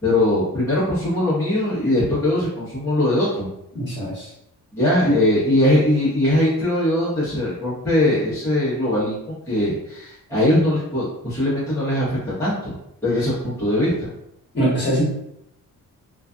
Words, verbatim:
pero primero consumo lo mío y después veo si consumo lo de otro. Eso es. Ya, eh, y, es, y, y es ahí creo yo donde se rompe ese globalismo que a ellos no les, posiblemente no les afecta tanto desde ese punto de vista. No, es así.